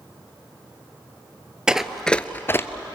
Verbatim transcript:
(no speech)